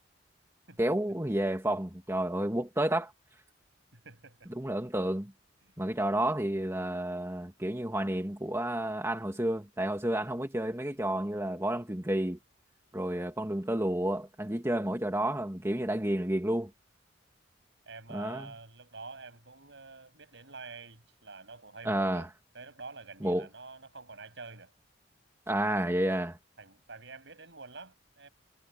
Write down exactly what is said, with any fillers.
kéo về phòng, trời ơi quất tới tấp, đúng là ấn tượng. Mà cái trò đó thì là kiểu như hoài niệm của anh hồi xưa, tại hồi xưa anh không có chơi mấy cái trò như là võ lâm truyền kỳ rồi con đường tơ lụa, anh chỉ chơi mỗi trò đó thôi, kiểu như đã ghiền là ghiền luôn. Em Đó. ờ, lúc đó em cũng ờ, biết đến Live là nó cũng hơi muộn rồi. À, Tới lúc đó là gần như là một, nó nó không còn ai chơi nữa. à vậy à. Thành tại vì em biết đến muộn lắm.